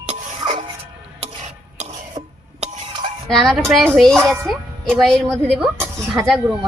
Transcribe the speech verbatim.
রান্নাটা প্রায় হয়েই গেছে। এবার এর মধ্যে দেব ভাজা গুঁড়ো